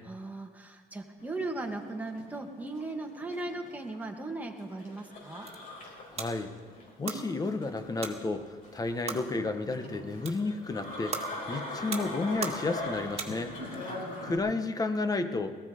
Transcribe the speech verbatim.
ああ、じゃあ夜がなくなると人間の体内時計にはどんな影響がありますか？はい。もし夜がなくなると、体内時計が乱れて眠りにくくなって、日中もぼんやりしやすくなりますね。暗い時間がないと